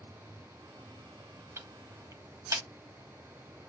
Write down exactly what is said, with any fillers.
(no speech)